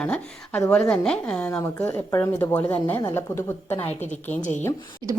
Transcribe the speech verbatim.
ആണ്. അതുപോലെ തന്നെ നമുക്ക് എപ്പോഴും ഇതുപോലെ തന്നെ നല്ല പുതുപുത്തനായിട്ടിരിക്കുകയും ചെയ്യും. ഇത്